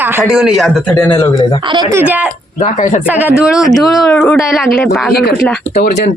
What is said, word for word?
साठी कोणी याद थड्याने लागले अरे तुझ्या सगळं धूळ धूळ उडायला लागले पागल कुठला